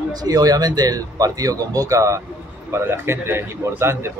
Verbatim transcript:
Sí, obviamente el partido con Boca para la gente es importante